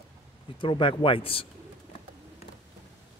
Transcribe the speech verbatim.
You throw back whites.